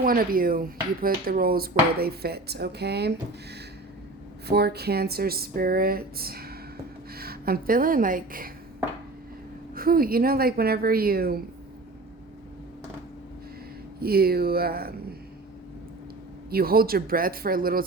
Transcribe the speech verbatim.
One of you, you put the roles where they fit, okay? For Cancer Spirit, I'm feeling like, whew, you know, like whenever you, you, um, you hold your breath for a little